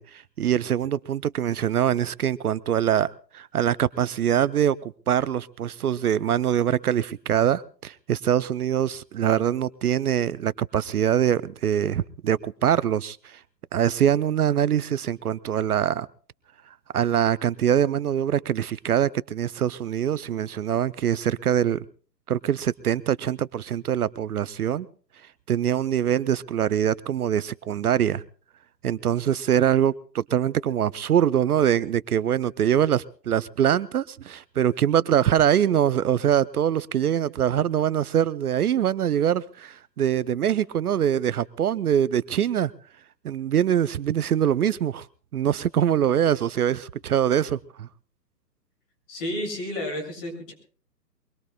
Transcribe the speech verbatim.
Y el segundo punto que mencionaban es que en cuanto a la, a la capacidad de ocupar los puestos de mano de obra calificada, Estados Unidos, la verdad, no tiene la capacidad de, de- de ocuparlos. Hacían un análisis en cuanto a la, a la cantidad de mano de obra calificada que tenía Estados Unidos y mencionaban que cerca del, creo que el setenta ochenta por ciento de la población tenía un nivel de escolaridad como de secundaria. Entonces era algo totalmente como absurdo, ¿no? De, de que, bueno, te llevas las, las plantas, pero ¿quién va a trabajar ahí? No, o sea, todos los que lleguen a trabajar no van a ser de ahí, van a llegar de, de México, ¿no? De, de Japón, de, de China. Viene, viene siendo lo mismo. No sé cómo lo veas o si habéis escuchado de eso. Sí, sí, la verdad es que se escucha.